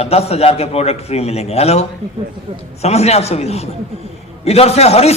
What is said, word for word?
दस हजार के प्रोडक्ट फ्री मिलेंगे। हेलो, समझ रहे हैं आप सभी? इधर से हरी